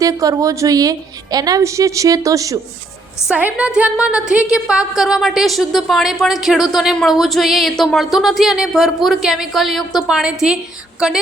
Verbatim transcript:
તે કરવો જોઈએ, એના વિશે છે તો શું? સાહેબના ધ્યાનમાં નથી કે પાક કરવા માટે શુદ્ધ પાણી પણ ખેડૂતોને મળવું જોઈએ. એ તો મળતું નથી અને ભરપૂર કેમિકલયુક્ત પાણીથી